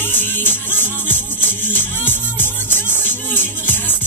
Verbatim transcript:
(no speech)